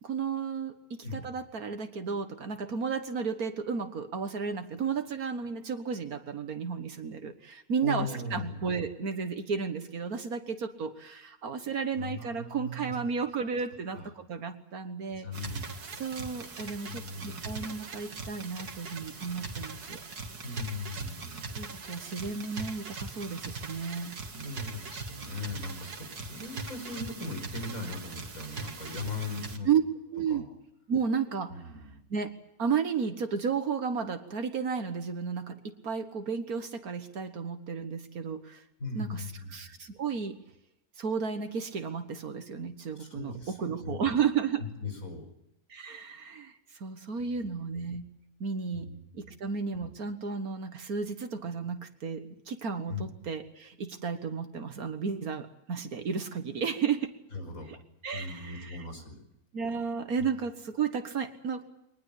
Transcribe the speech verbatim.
この生きうん。方だったらあれだけどとか、なんか友達の旅程とうまく合わせられなくて、友達があのみんな中国人だったので、日本に住んでる。みんおなは好きな方お。向でね、全然行けるんですけど、私だけちょっと合わせられないから、今ああ、そ回は見送るってなっっか。たことがあったんで、残念。そう、いやでもちょっと絶対にまた行きたいなという風に思ってます。うーん。中国は自然もね、豊かそうですしね。そうですよね。なんかそそれとそういうとこも行ってみたいなと思って、あのなんか山のうんうん。とか。もうなんか、うん。ね、あまりにちょっと情報がまだ足りてないので、自分の中でいっぱいこう勉強してから行きたいと思ってるんですけど、うんうんうなんかすん。すごい壮大な景色が待ってそうですよね、中国のそうですよね。奥の方。ほんとにそう。そう、そういうのをね、見にうん。行くためにも、ちゃんとあのなんか数日とかじゃなくて、期間をうん。取って行きたいと思ってます。あのビザなしで許す限り。なるほど。うん、いいと思います。いや、え、なんかすごいたくさんの